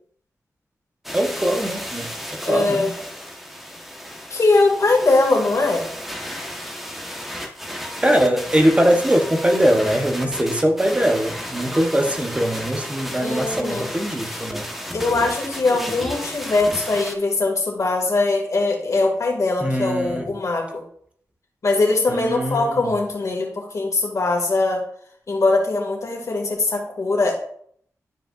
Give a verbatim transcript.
É o clã, né? É claro. É... Que é o pai dela, não é? Cara, ele parece louco com o pai dela, né? Eu não sei se é o pai dela. Nunca, assim, pelo menos na animação não tem isso, né? Eu acho que algum multiverso aí, versão de Tsubasa, é, é, é o pai dela, hum. que é o, o mago. Mas eles também hum. não focam muito nele, porque em Tsubasa, embora tenha muita referência de Sakura,